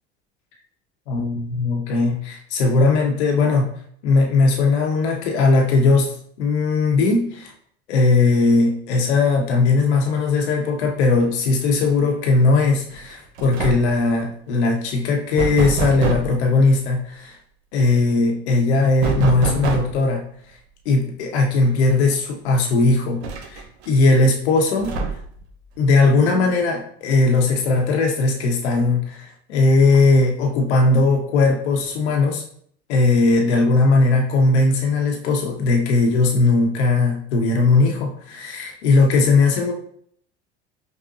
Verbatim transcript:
Ah, ok. Seguramente, bueno, me, me suena una que a la que yo mm, vi. Eh, esa también es más o menos de esa época, pero sí estoy seguro que no es, porque la, la chica que sale, la protagonista, eh, ella es- no es una doctora y a quien pierde su- a su hijo. Y el esposo, de alguna manera, eh, los extraterrestres que están eh, ocupando cuerpos humanos, eh, de alguna manera convencen al esposo de que ellos nunca tuvieron un hijo. Y lo que se me hace,